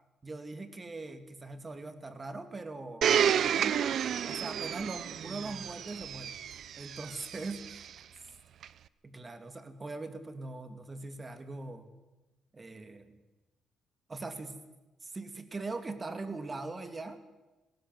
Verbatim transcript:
Yo dije que quizás el sabor iba a estar raro, pero, o sea, apenas lo- uno los muerde, se muere. Entonces, claro, o sea, obviamente pues no, no sé si sea algo, eh, o sea, sí, sí, sí creo que está regulado allá,